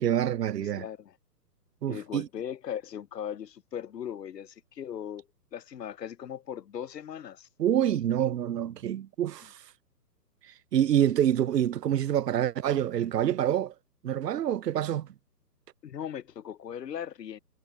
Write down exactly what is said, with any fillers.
Qué barbaridad. Esta, el Uf, y golpe de caerse de un caballo es súper duro, güey. Ella se quedó lastimada casi como por dos semanas. uy, no, no, no, que uf. ¿Y, y, ent- y tú, y tú cómo hiciste para parar el caballo? ¿El caballo paró normal o qué pasó? No, me tocó coger la rienda